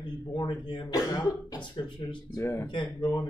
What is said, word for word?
be born again without the scriptures. Yeah. You can't go in